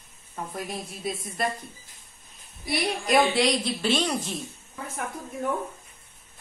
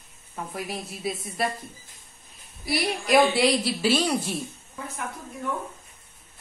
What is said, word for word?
Então foi vendido esses daqui. E eu dei de brinde... Passar tudo de novo?